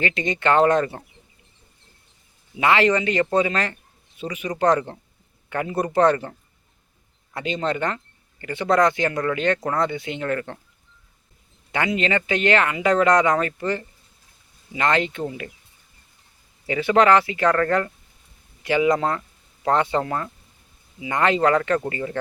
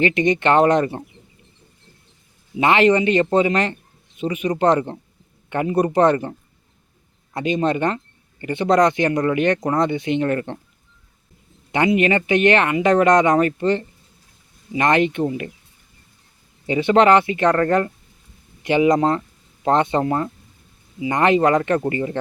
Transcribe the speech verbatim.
வீட்டுக்கு காவலாக இருக்கும். நாய் வந்து எப்போதுமே சுறுசுறுப்பாக இருக்கும், கண்குறுப்பாக இருக்கும். அதே மாதிரி தான் ரிஷபராசி அன்பர்களுடைய குணாதிசயங்கள் இருக்கும். தன் இனத்தையே அண்ட விடாத அமைப்பு நாய்க்கு உண்டு. ரிஷபராசிக்காரர்கள் செல்லமாக பாசமாக நாய் வளர்க்கக்கூடியவர்கள்.